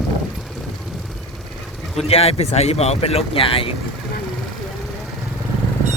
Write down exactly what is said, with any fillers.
คุณยายไปใส่บอกเป็นลกยาย